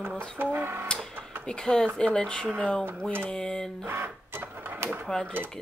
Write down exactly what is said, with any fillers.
almost full because it lets you know when your project